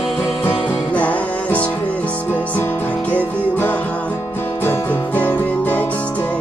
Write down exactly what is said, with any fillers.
Last Christmas I gave you my heart, but the